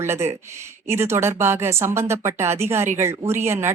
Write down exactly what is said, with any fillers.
உள்ளது. இது தொடர்பாக சம்பந்தப்பட்ட அதிகாரிகள் உரிய